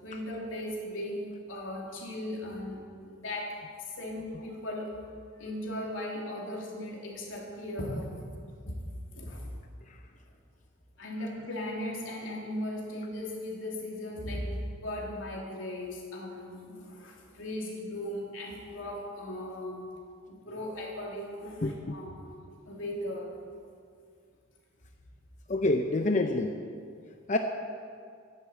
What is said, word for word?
winter place bring uh, chill and that same people enjoy while others need extra care. And the planets and animals changes with the seasons, like bird migrates, um, trees bloom and crop uh, grow according to uh, weather. Okay, definitely.